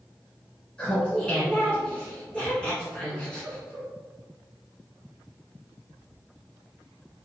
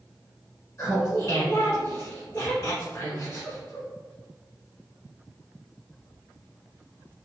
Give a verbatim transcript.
Oh yeah, that, that that's fun.